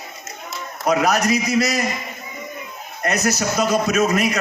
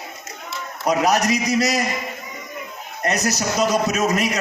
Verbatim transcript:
और राजनीति में ऐसे शब्दों का प्रयोग नहीं कर